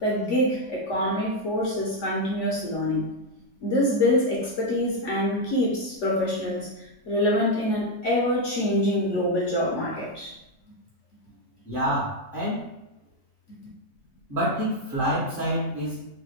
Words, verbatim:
The gig economy forces continuous learning. This builds expertise and keeps professionals relevant in an ever changing global job market. Yeah, and but the flip side is